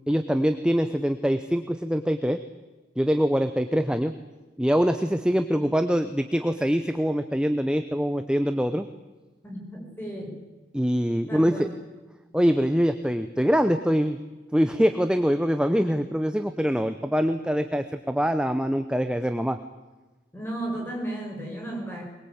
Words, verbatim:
ellos también tienen setenta y cinco y setenta y tres, yo tengo cuarenta y tres años, y aún así se siguen preocupando de qué cosa hice, cómo me está yendo en esto, cómo me está yendo en lo otro. Sí. Y uno dice, oye, pero yo ya estoy, estoy grande, estoy muy viejo, tengo mi propia familia, mis propios hijos, pero no, el papá nunca deja de ser papá, la mamá nunca deja de ser mamá. No, totalmente. Yo no,